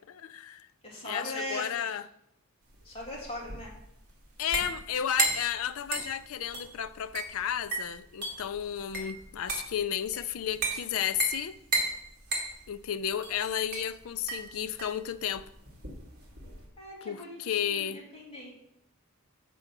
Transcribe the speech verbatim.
É sogra, essa agora... Sogra é sogra, né? É, eu, ela tava já querendo ir pra própria casa, então acho que nem se a filha quisesse, entendeu? Ela ia conseguir ficar muito tempo. Ah, que porque...